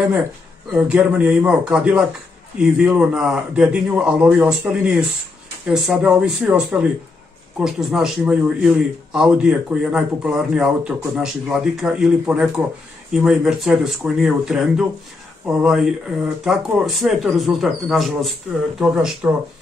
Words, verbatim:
German je imao Cadillac i vilu na Dedinju, ali ovi ostali nisu. E sada ovi svi ostali, ko što znaš, imaju ili Audije, koji je najpopularniji auto kod naših vladika, ili poneko ima i Mercedes koji nije u trendu. Ovaj, e, tako, sve je to rezultat, nažalost, toga što